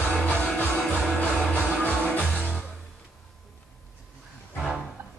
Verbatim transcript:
(no speech)